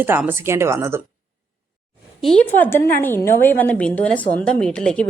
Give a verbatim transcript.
താമസിക്കേണ്ടി വന്നതും. ഈ ഭദ്രനാണ് ഇന്നോവയിൽ വന്ന് ബിന്ദുവിനെ സ്വന്തം വീട്ടിലേക്ക്